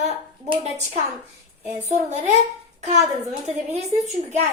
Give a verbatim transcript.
burada çıkan e, soruları kağıdınıza not edebilirsiniz. Çünkü